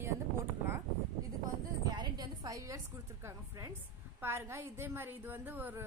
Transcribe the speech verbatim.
இது வந்து போட்டுடலாம். இதுக்கு வந்து கேரண்டி வந்து ஃபைவ் இயர்ஸ் கொடுத்துருக்காங்க ஃப்ரெண்ட்ஸ். பாருங்க இதே மாதிரி இது வந்து ஒரு